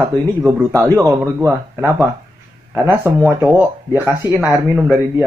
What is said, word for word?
Satu ini juga brutal juga kalau menurut gua. Kenapa? Karena semua cowok dia kasihin air minum dari dia.